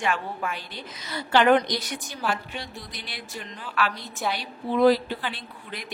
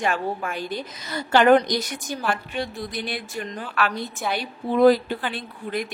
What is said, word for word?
যাব বাইরে, কারণ এসেছি মাত্র দুদিনের জন্য। আমি চাই পুরো একটুখানি ঘুরে